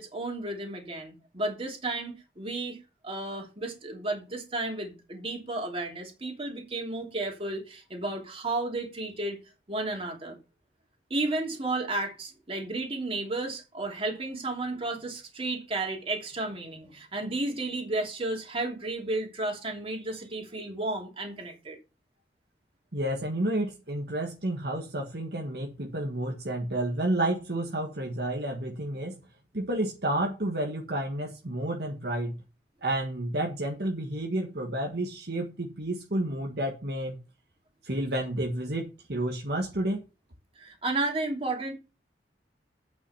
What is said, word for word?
its own rhythm again, but this time we uh, best, but this time with deeper awareness. People became more careful about how they treated one another. Even small acts like greeting neighbors or helping someone cross the street carried extra meaning, and these daily gestures helped rebuild trust and made the city feel warm and connected. Yes, and you know, it's interesting how suffering can make people more gentle. When life shows how fragile everything is, people start to value kindness more than pride. And that gentle behavior probably shaped the peaceful mood that may feel when they visit Hiroshima's today. Another important